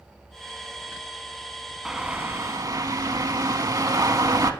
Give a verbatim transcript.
(no speech)